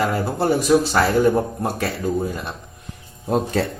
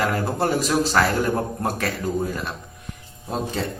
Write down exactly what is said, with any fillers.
อะไรเขาก็เลยสงสัยก็เลยมามาแกะดูเลยนะครับพอแกะ